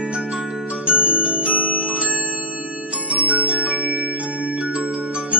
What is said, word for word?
(no speech)